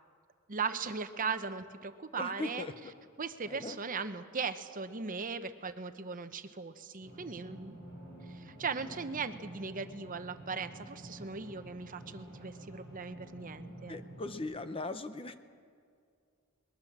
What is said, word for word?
"Lasciami a casa, non ti preoccupare", queste Bene. persone hanno chiesto di me per quale motivo non ci fossi. Quindi, mhmm, cioè non c'è niente di negativo all'apparenza, forse sono io che mi faccio tutti questi problemi per niente. E così a naso dire